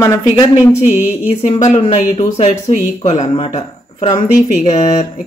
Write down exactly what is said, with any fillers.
మన ఫిగర్ నుంచి ఈ సింబల్ ఉన్న ఈ టూ సైడ్స్ ఈక్వల్ అన్నమాట. From the figure